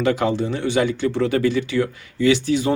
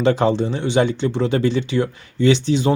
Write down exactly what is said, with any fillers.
kaldığını özellikle burada belirtiyor. U S D Zone